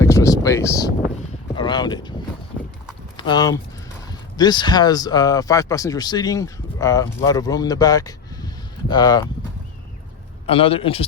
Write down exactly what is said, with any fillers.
extra space around it. Um, this has uh, five passenger seating, uh, a lot of room in the back. Uh, another interesting